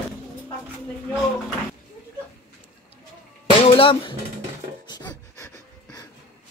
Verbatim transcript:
Ano ulam?